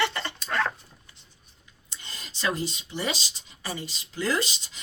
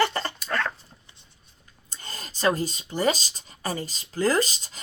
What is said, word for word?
So he splished and he splooshed